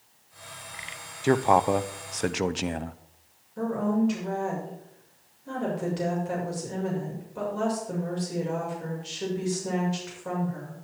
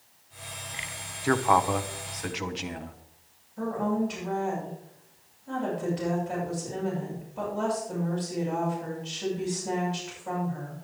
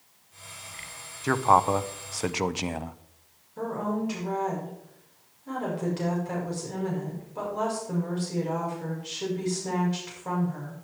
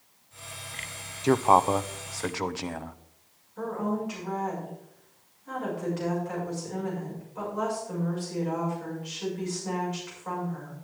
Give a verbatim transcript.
"Dear papa," said Georgiana. Her own dread, not of the death that was imminent, but lest the mercy it offered should be snatched from her.